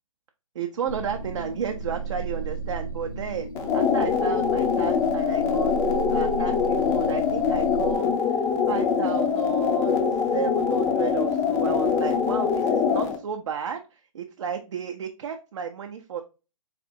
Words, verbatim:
It's one other thing I'm yet to actually understand. But then, after I filed my tax and I got uh, tax refund, I think I got five thousand seven hundred or so. I was like, wow, this is not so bad. It's like they, they kept my money for